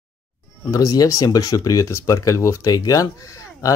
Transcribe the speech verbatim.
Друзья, всем большой привет из парка Львов Тайган.